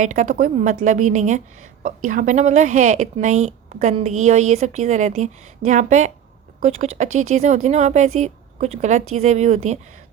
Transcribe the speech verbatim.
Light का तो कोई मतलब ही नहीं है। यहाँ पे ना मतलब है इतना ही गंदगी और ये सब चीज़ें रहती हैं। जहाँ पे कुछ कुछ अच्छी चीज़ें होती हैं ना, वहाँ पे ऐसी कुछ गलत चीज़ें भी होती हैं।